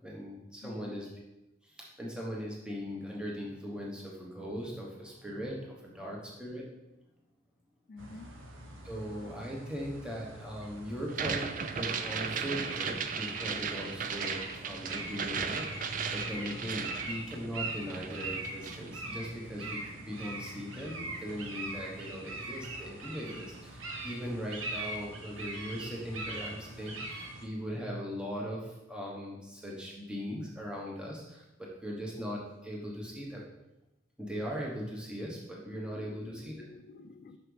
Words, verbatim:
when someone is when someone is being under the influence of a ghost, of a spirit, of a dark spirit. Mm-hmm. So I think that um, your point is also good. Your point is also um, agreeable. But then again, we cannot deny their existence. Just because we, we don't see them doesn't mean that they don't exist. They do exist. Even right now, whether you're sitting there, I'm sitting, we would have a lot of um, such beings around us, but we're just not able to see them. They are able to see us, but we're not able to see them.